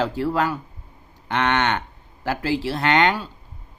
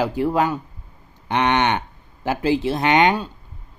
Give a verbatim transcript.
chữ văn. À, ta truy chữ Hán